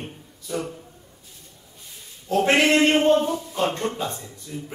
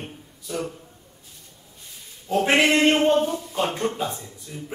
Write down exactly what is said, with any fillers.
So opening a new workbook, control plus A. So you